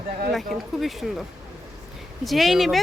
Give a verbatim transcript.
দেখেন খুবই সুন্দর, যেই নিবে